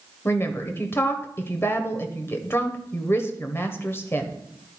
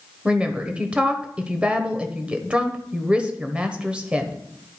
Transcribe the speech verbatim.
Remember, if you talk, if you babble, if you get drunk, you risk your master's head.